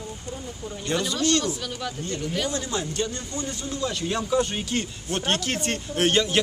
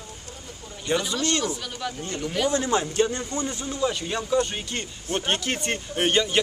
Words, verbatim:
Я розумію. Ні, ну мови немає. Я нікого не звинувачую. Я вам кажу, які, от, які ці... Я,